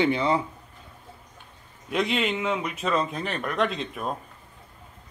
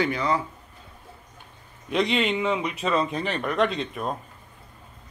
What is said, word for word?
되면 여기에 있는 물처럼 굉장히 맑아지겠죠.